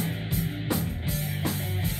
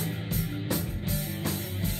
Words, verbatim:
(no speech)